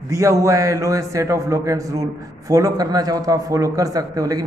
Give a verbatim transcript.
दिया हुआ है lowest set of locants rule, follow करना चाहो तो आप फॉलो कर सकते हो, लेकिन